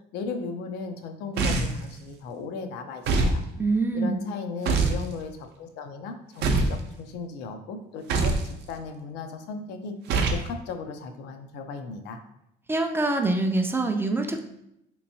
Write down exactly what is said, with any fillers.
내륙 유부는 전통적인 것이 더 오래 남아있어요. 음. 이런 차이는 지역로의 접근성이나 정치적 중심지 여부, 또 지역 집단의 문화적 선택이 복합적으로 작용한 결과입니다. 해안과 내륙에서 유물 특